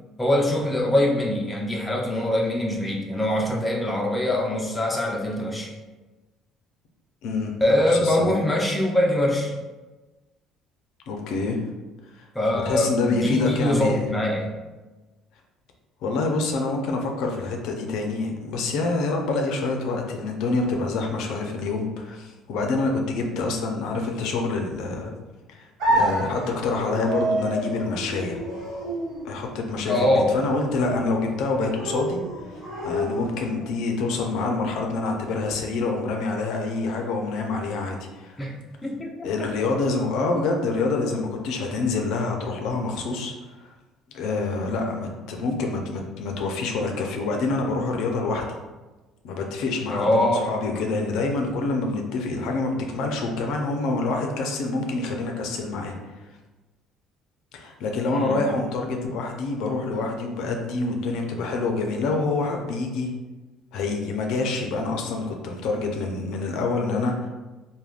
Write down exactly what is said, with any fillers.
هو الشغل قريب مني، يعني دي حلاوته ان هو قريب مني مش بعيد، يعني هو عشر دقايق بالعربيه او نص ساعه ساعه الا تلت مشي. امم أه نص بروح ساعة. مشي وباجي مشي. اوكي. فبتحس ان ده فدي بيفيدك دي اللي ظبطت يعني؟ معايا. والله بص، انا ممكن افكر في الحتة دي تاني، بس يا يا رب الاقي شوية وقت، ان الدنيا بتبقى زحمة شوية في اليوم. وبعدين انا كنت جبت اصلا، عارف انت شغل ال- آه، حد اقترح عليا برضو ان انا اجيب المشاية، احط المشاية في البيت، اه فانا قلت لا، انا لو جبتها وبقت قصادي، يعني ممكن دي توصل معايا لمرحلة ان انا اعتبرها سرير، واقوم رامي عليها اي حاجة واقوم نايم عليها عادي. الرياضة زي ما اه بجد، الرياضة اللي زي ما كنتش هتنزل لها هتروح لها مخصوص. آه لا، ما ت- ممكن ما ت- ما ت- ما توفيش ولا تكفي. وبعدين انا بروح الرياضة لوحدي، ما بتفقش مع حد من اه صحابي وكده، ان دايما كل ما بنتفق الحاجة ما بتكملش، وكمان هما والواحد كسل ممكن يخلينا اكسل معاه. لكن لو انا رايح امم ومتارجت لوحدي، بروح لوحدي وبأدي، والدنيا بتبقى حلوة وجميلة. لو هو حب يجي هيجي، ما جاش يبقى انا اصلا كنت متارجت من من الاول ان انا